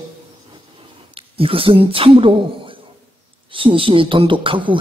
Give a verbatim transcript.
이것은 참으로 신심이 돈독하고